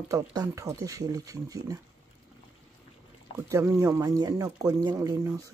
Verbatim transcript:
tàu tan thọ thế xí lịch chính trị nè cô chấm nhỏ mà nhẫn nó còn nhận lên nó